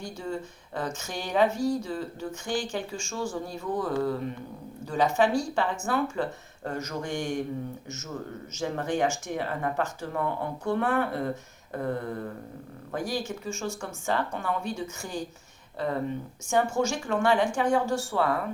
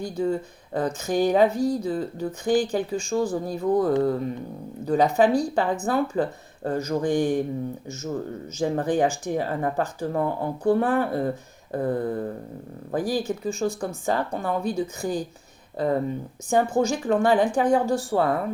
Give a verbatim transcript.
de euh, créer la vie, de, de créer quelque chose au niveau euh, de la famille, par exemple. Euh, j'aurais, j'aimerais acheter un appartement en commun, euh, euh, vous voyez, quelque chose comme ça qu'on a envie de créer. Euh, c'est un projet que l'on a à l'intérieur de soi, hein.